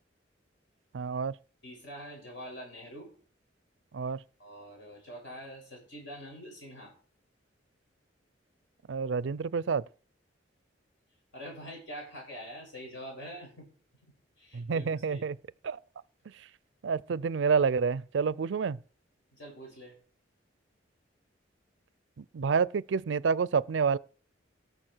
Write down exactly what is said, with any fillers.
हाँ, और? तीसरा है जवाहरलाल नेहरू। और? और चौथा है सच्चिदानंद सिन्हा। अ, राजेंद्र प्रसाद। अरे भाई क्या खा के आया, सही जवाब है। बिल्कुल सही। आज तो दिन मेरा लग रहा है। चलो पूछूं मैं। चल पूछ ले। भारत के किस नेता को सपने वाला